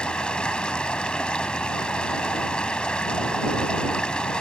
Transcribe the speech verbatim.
(no speech)